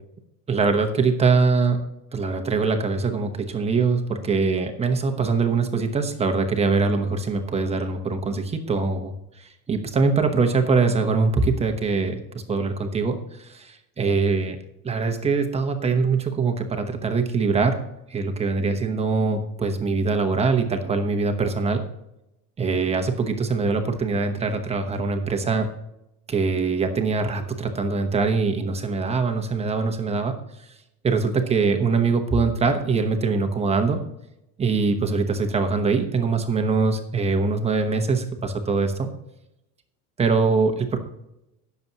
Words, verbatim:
La verdad que ahorita, pues, la verdad traigo la cabeza como que hecho un lío, porque me han estado pasando algunas cositas. La verdad quería ver a lo mejor si me puedes dar a lo mejor un consejito, o y pues también para aprovechar para desahogarme un poquito, ya que, pues, puedo hablar contigo. Eh, la verdad es que he estado batallando mucho como que para tratar de equilibrar, eh, lo que vendría siendo, pues, mi vida laboral y tal cual mi vida personal. Eh, hace poquito se me dio la oportunidad de entrar a trabajar a una empresa que ya tenía rato tratando de entrar y, y no se me daba, no se me daba, no se me daba. Y resulta que un amigo pudo entrar y él me terminó acomodando. Y pues ahorita estoy trabajando ahí. Tengo más o menos eh, unos nueve meses que pasó todo esto. Pero el, pro-